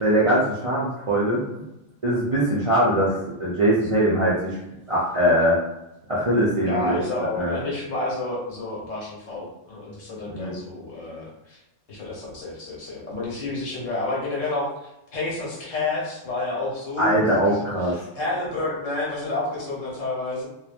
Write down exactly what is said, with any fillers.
bei der ganzen Schadenfreude ist es ein bisschen schade, dass Jason Tatum halt sich äh, Achillessehne. Ja, ich auch. Äh, ich war also so, war schon faul, dass er dann da so äh, ich verletzt hat, safe, safe, safe. Aber die Series ist schon geil. Aber generell auch Pacers Cavs war ja auch so. Alter, auch krass. Halliburton, man, was er abgezogen hat teilweise.